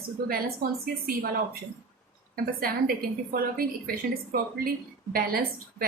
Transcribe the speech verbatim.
तो बैलेंस कौन सी है? सी वाला ऑप्शन। नंबर सेवन देखें कि following equation is properly balanced